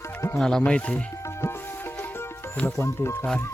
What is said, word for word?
कोणाला माहिती आहे तुला कोणते काय